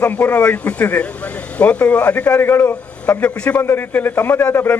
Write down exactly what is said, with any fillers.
ಸಂಪೂರ್ಣವಾಗಿ ಕುಸಿದಿದೆ. ಇವತ್ತು ಅಧಿಕಾರಿಗಳು ತಮಗೆ ಖುಷಿ ಬಂದ ರೀತಿಯಲ್ಲಿ ತಮ್ಮದೇ ಆದ ಭ್ರಮೆ